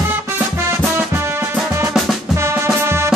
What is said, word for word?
(no speech)